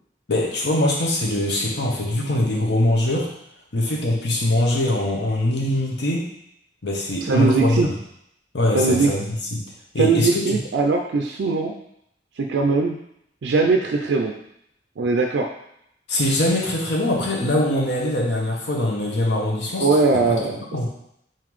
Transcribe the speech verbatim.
Ben, tu vois, moi je pense que c'est le, je sais pas, en fait, vu qu'on est des gros mangeurs, le fait qu'on puisse manger en, en illimité, ben, c'est Ça nous incroyable. excite. Ouais, Ça ça, nous ça excite. décide. Ça Et nous est-ce que tu... excite alors que souvent, c'est quand même jamais très très bon. On est d'accord? C'est jamais très très bon. Après, là où on est allé la dernière fois dans le neuvième arrondissement, c'était Ouais, pas très euh, bon.